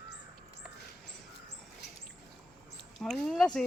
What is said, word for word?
നല്ല